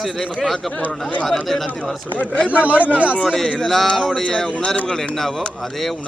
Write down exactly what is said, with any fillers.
பார்க்க போறோம். அதை வந்து எல்லாத்தையும் வர சொல்லி உங்களுடைய எல்லாருடைய உணர்வுகள் என்னவோ அதே